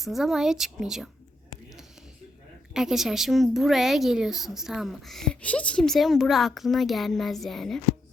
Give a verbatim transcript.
ama aya çıkmayacağım. Arkadaşlar şimdi buraya geliyorsunuz, tamam mı? Hiç kimsenin bura aklına gelmez yani.